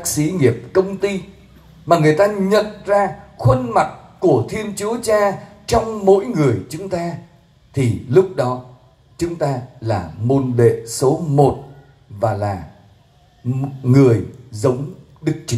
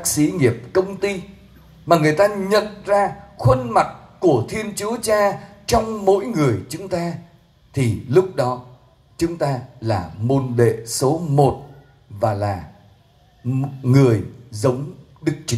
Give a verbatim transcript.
xí nghiệp, công ty, mà người ta nhận ra khuôn mặt của Thiên Chúa Cha trong mỗi người chúng ta, thì lúc đó chúng ta là môn đệ số một và là người giống Đức Chúa.